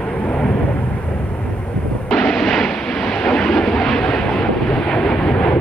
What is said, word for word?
(no speech)